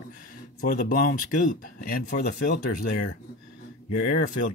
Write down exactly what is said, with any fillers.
for the blown scoop and for the filters there, your air filter.